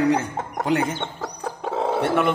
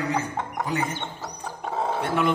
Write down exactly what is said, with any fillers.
Con này nhé.